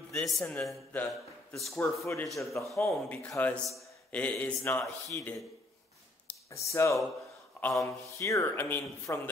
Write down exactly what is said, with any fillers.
this and the, the, the square footage of the home because it is not heated. So um, here, I mean, from the